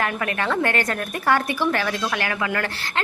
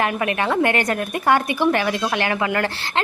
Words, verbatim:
Plan பண்ணிட்டாங்க. மேரேஜை நிறுத்தி கார்த்திக்கும் ரேவதிக்கும் கல்யாணம் பண்ணணும்.